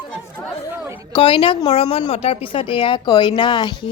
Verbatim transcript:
কইনাক মৰমত মতাৰ পিছত এয়া কইনা আহি